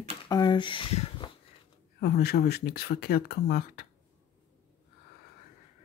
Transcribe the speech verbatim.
Hoffentlich habe ich nichts verkehrt gemacht.